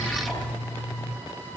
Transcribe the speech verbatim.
(no speech)